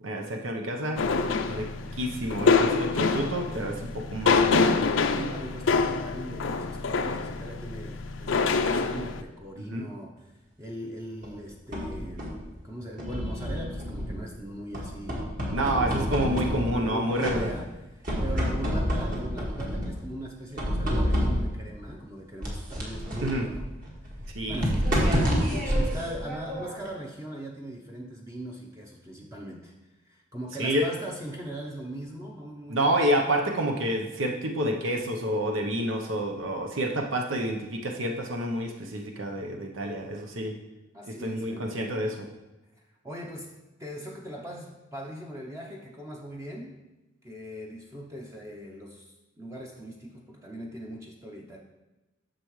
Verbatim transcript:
Eh, cerca de mi casa, riquísimo, riquísimo fruto, pero es un poco más. Pecorino, el, el, este, ¿cómo se dice? Bueno, mozzarella, pues como que no es muy así. No, eso es como muy común, ¿no? Muy regular. Pero la burrata, la burrata es como una especie de crema, como de crema. Sí. Está, además, cada región allá tiene diferentes vinos y quesos principalmente. Como que sí. Las pastas en general es lo mismo. No, no, y aparte como que cierto tipo de quesos o de vinos o, o cierta pasta identifica cierta zona muy específica de, de Italia. Eso sí, sí estoy muy consciente de eso. Oye, pues te deseo que te la pases padrísimo en el viaje, que comas muy bien, que disfrutes eh, los lugares turísticos, porque también tiene mucha historia Italia.